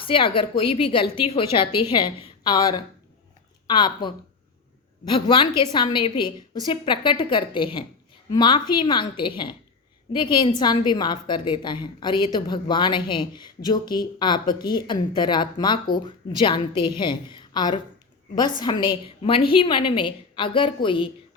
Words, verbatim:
से अगर कोई भी गलती हो जाती है और आप भगवान के सामने भी उसे प्रकट करते हैं, माफ़ी मांगते हैं, देखिए इंसान भी माफ़ कर देता है। और ये तो भगवान हैं जो कि आपकी अंतरात्मा को जानते हैं। और बस हमने मन ही मन में अगर कोई